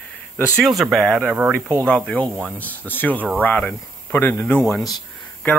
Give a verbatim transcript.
The seals are bad. I've already pulled out the old ones. The seals were rotted. Put in the new ones. Got